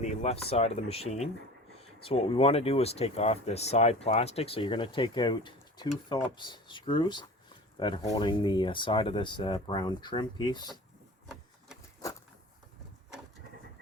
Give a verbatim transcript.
the left side of the machine. So what we want to do is take off this side plastic. So you're going to take out two Phillips screws that are holding the uh, side of this uh, brown trim piece.